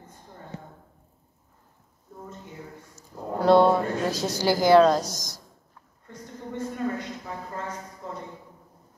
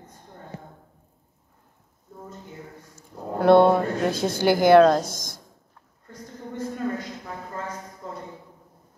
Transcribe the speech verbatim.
Lord, graciously hear us. Christopher was nourished by Christ's body.